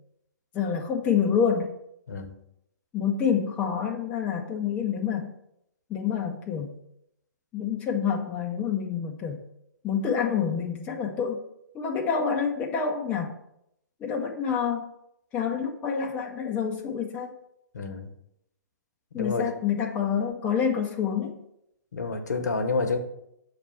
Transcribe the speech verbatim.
Giờ là không tìm được luôn. Ừm. Muốn tìm khó lắm, nên là tôi nghĩ nếu mà nếu mà, kiểu, những trường hợp mà nếu mà mình mà, kiểu, muốn tự an ủi mình thì chắc là tôi nhưng mà biết đâu bạn ơi, biết đâu nhỉ? Biết đâu bất ngờ, khéo đến lúc quay lại bạn lại dầu sụ thì sao? Ừm. Đúng Người rồi. ta người ta có có lên có xuống ấy. Đúng rồi, chứng tỏ nhưng mà chứng